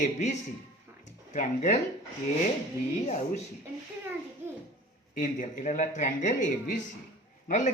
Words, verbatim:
A B C triangle A B आउ सी एंती एटा triangle A B C नले